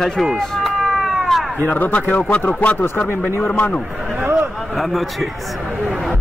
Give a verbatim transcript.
Muchachos, Girardota quedó cuatro cuatro. Oscar, bienvenido, hermano. Buenas noches.